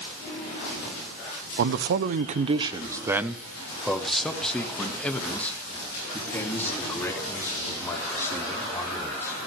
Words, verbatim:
On the following conditions, then, of subsequent evidence depends the correctness of my proceeding arguments.